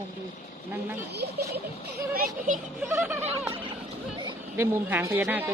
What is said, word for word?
ดูนั่งนั่งได้มุมหางพญานาค